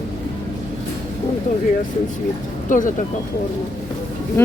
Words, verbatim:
Вон теж ясен світ, теж така форма.